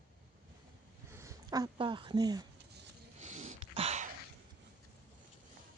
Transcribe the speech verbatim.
А пахне.